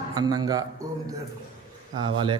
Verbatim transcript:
అందంగా వాళ్ళ